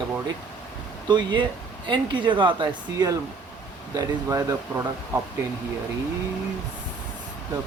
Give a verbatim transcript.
about it, तो ये n की जगह आता है Cl, that is why the product obtain here is the